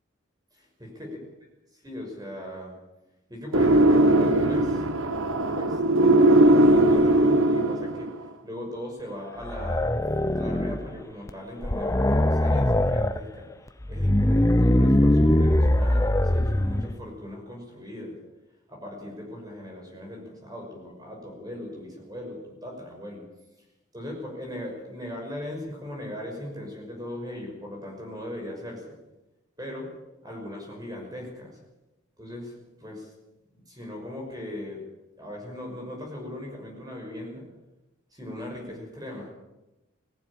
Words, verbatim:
Es que, sí, o sea, es que por ejemplo, pues, pasa que luego todo se va a la fotografía, porque como tal entendemos que la serie artística es de todo un esfuerzo generacional, es decir, son muchas fortunas construidas a partir de pues, las generaciones del pasado, tu papá, tu abuelo, tu bisabuelo, tu tatarabuelo. Entonces, pues, en neg- negar la herencia es como negar esa intención de todos ellos, por lo tanto no debería hacerse, pero algunas son gigantescas. Entonces, pues, sino como que a veces no, no, no te asegura únicamente una vivienda, sino una riqueza extrema.